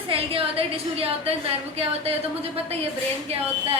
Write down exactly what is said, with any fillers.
Cell क्या होता है, टिश्यू क्या होता है, नर्व क्या होता है, तो मुझे पता है ये ब्रेन क्या होता है।